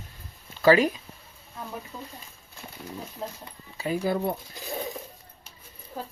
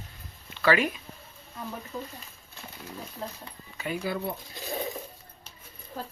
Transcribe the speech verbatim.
काढी आंबट होता काही कर बो